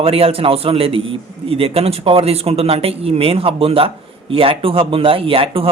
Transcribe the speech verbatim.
Power ఇవ్వాల్సిన అవసరం లేదు. ఇది ఎక్కడి నుంచి పవర్ తీసుకుంటుందంటే ఈ మెయిన్ హబ్ ఉందా, ఈ యాక్టివ్ హబ్ ఉందా, ఈ యాక్టివ్ హబ్